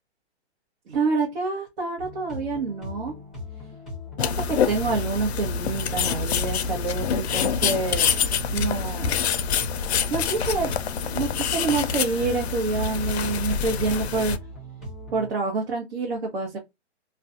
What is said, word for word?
La verdad que hasta ahora todavía no. Pasa que tengo algunos temitas ahí de salud, entonces no, no quise, no quise no seguir estudiando, no estoy yendo por, por trabajos tranquilos que puedo hacer